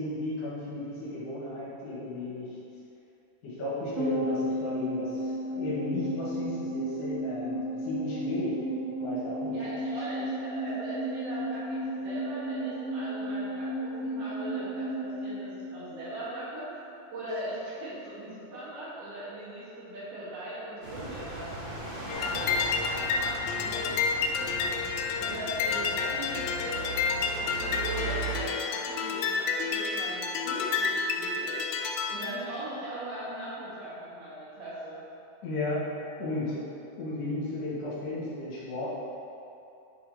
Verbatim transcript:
irgendwie komme ich in diese Gewohnheit, irgendwie nicht nicht aufgestehen, dass ich da irgendwas eben nicht was Süßes esse. Ähm, ist irgendwie schwierig. Ich weiß auch Ja, nicht. ich auch nicht. Also entweder backe ich selber, wenn ich gerade meinen Backofen habe, dann kann es passieren, dass ich auch selber backe. Oder ich gehe zum Supermarkt oder in die nächste Bäckerei und hole mir was. Oder ich weiß nicht, ob das so der Klassiker ist, mal Frühstücksbuffet. Und dann brauche ich aber am Nachmittag noch mal eine Tasse. Ja, und und wie nimmst du den Kaffee? Nimmst du den schwarz?